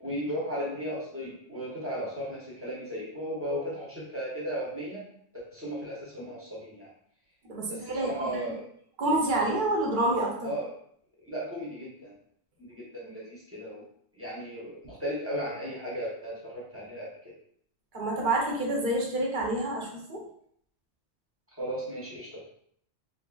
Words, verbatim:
وبيروح على ان هي اصليه، وقطع الاثار نفس الكلام يزيفوها، وبقوا فتحوا شركه كده وهميه، بس هم في الاساس اللي هم نصابين يعني. بس بس الفيلم بصراحه كوميدي عليها ولا درامي اكتر؟ اه لا، كوميدي جدا، كوميدي جدا ولذيذ كده و... يعني مختلف قوي عن اي حاجه اتفرجت عليها قبل كده. طب ما تبعتلي كده ازاي اشترك عليها اشوفه. خلاص ماشي قشطه.